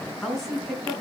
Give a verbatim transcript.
Allison picked up